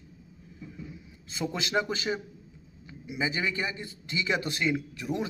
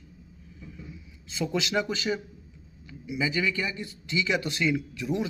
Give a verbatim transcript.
सो कुछ ना कुछ मैं जिवें कहा कि ठीक है तुसीं जरूर